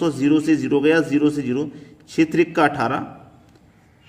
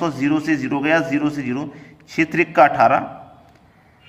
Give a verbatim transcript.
तो जीरो से जीरो गया, जीरो से जीरो, छः त्रिक का अठारह,